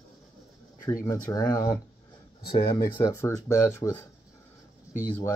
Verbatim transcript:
treatments around. So that makes that first batch with beeswax.